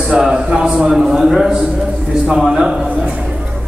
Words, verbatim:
Uh, Councilman Melendres, please come on up.